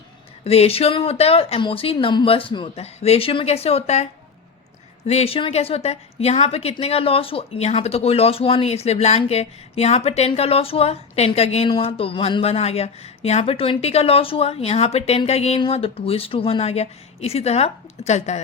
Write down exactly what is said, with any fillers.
Ratio में होता है और एमओसी नंबर्स में होता है। रेशियो में कैसे होता है, रेशियो में कैसे होता है, यहाँ पे कितने का लॉस हुआ, यहाँ पे तो कोई लॉस हुआ नहीं इसलिए ब्लैंक है। यहाँ पे टेन का लॉस हुआ, टेन का गेन हुआ तो वन वन आ गया। यहाँ पे ट्वेंटी का लॉस हुआ, यहाँ पे टेन का गेन हुआ तो टू इज टू वन आ गया। इसी तरह चलता है।